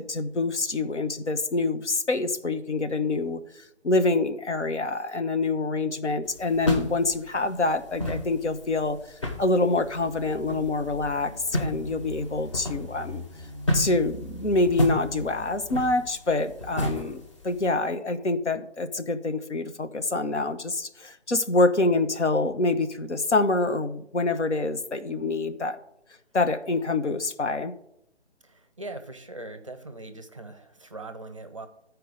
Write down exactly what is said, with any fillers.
to boost you into this new space where you can get a new living area and a new arrangement. And then once you have that, like, I think you'll feel a little more confident, a little more relaxed, and you'll be able to um, to maybe not do as much, but um, but yeah, I, I think that it's a good thing for you to focus on now. Just just working until maybe through the summer or whenever it is that you need that that income boost by. Yeah, for sure. Definitely just kind of throttling it while